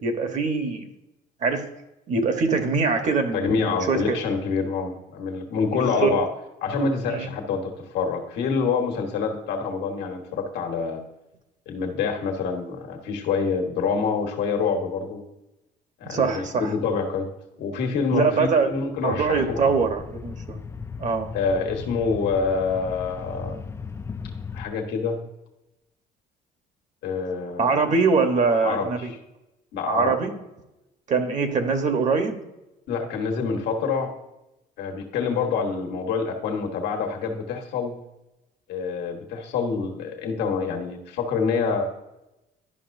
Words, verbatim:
يبقى في عارف يبقى في تجميع كده من تجميع شويه كوليكشن كبير من من كله على بعض عشان ما تزهقش حتى وانت بتتفرج. في اللي هو مسلسلات بتاعت رمضان، يعني اتفرجت على المداح مثلا، في شويه دراما وشويه رعب برضه، يعني صح صح طابع كده. وفي فيلم لا بدا الموضوع يتطور اه آه اسمه آه حاجه كده آه عربي ولا اجنبي؟ لا عربي. كان ايه؟ كان نازل قريب؟ لا كان نازل من فتره. آه بيتكلم برضو على الموضوع الاكوان المتباعده وحاجات بتحصل آه بتحصل انت يعني تفكر ان هي